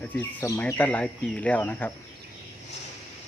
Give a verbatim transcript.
ที่สมัยตั้งหลายปีแล้วนะครับ